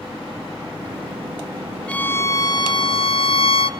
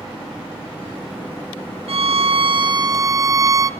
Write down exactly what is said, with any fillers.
(no speech)